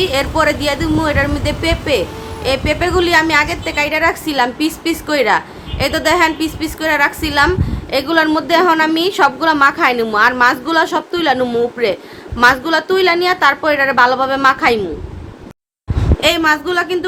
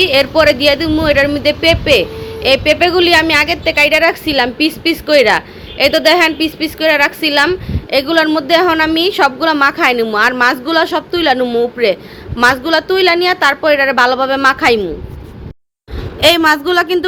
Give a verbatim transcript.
এরপরে দিয়ে দিমু এটার মধ্যে পেঁপে। এই পেঁপেগুলি আমি আগের থেকে কাইটা রাখছিলাম পিস পিস কইরা, এই তো দেখেন পিস পিস কইরা রাখছিলাম। এগুলোর মধ্যে এখন আমি সবগুলো মাখাই নিমু, আর মাছগুলো সব তুইলা নিমু উপরে। মাছগুলো তুইলা নিয়ে তারপর এটা ভালোভাবে মাখাইমু। এই মাছগুলো কিন্তু